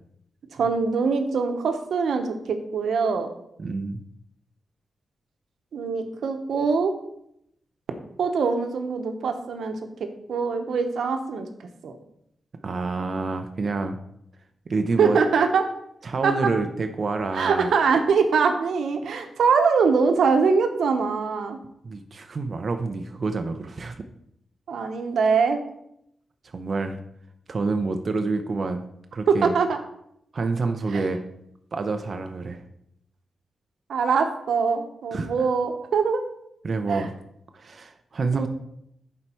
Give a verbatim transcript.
전 눈이 좀 컸으면 좋겠고요. 음. 눈이 크고 코도 어느 정도 높았으면 좋겠고 얼굴이 작았으면 좋겠어. 아, 그냥 어디 뭐 차은우를 데리고 와라. 아니 아니 차은우는 너무 잘생겼잖아. 니 지금 말하고 니 그거잖아, 그러면. 아닌데. 정말 더는 못 들어주겠구만. 그렇게 환상 속에 빠져 살아 그래. 알았어. 어, 뭐. 그래 뭐 환상